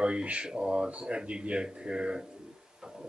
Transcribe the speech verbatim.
is az eddigiek